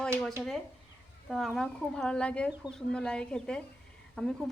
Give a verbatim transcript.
এই বছরে। তো আমার খুব ভালো লাগে, খুব সুন্দর লাগে খেতে। আমি খুব